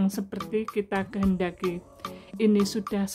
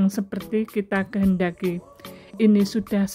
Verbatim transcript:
seperti kita kehendaki. Ini sudah